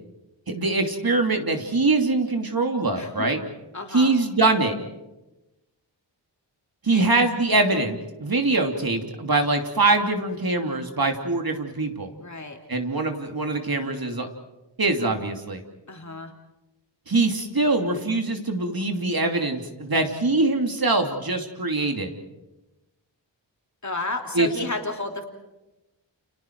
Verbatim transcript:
The experiment that he is in control of, right? Uh-huh. He's done it. He has the evidence videotaped by, like, five different cameras by four different people, Right. and one of the one of the cameras is, uh, his, obviously. Uh-huh. He still refuses to believe the evidence that he himself just created. Oh, wow, so he It's had to hold the